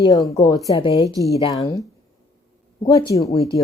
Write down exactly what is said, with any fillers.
着五十个義人，我就為着